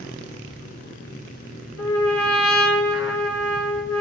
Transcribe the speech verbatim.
(no speech)